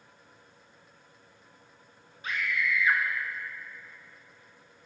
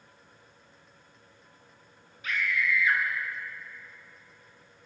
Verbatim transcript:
(no speech)